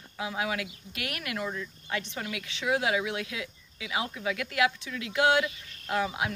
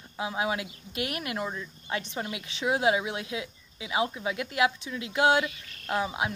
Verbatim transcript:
Um, I want to gain in order, I just want to make sure that I really hit in elk. If I get the opportunity, good. Um, I'm